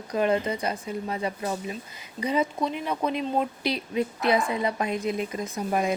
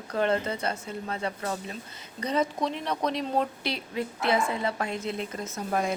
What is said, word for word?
कळतच असेल माझा प्रॉब्लेम. घरात कोणी ना कोणी मोठी व्यक्ती असायला पाहिजे लेकरं सांभाळायला.